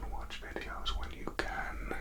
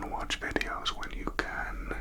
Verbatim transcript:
watch videos when you can